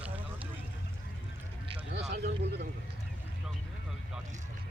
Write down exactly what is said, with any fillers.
sir যখন বলবে তখন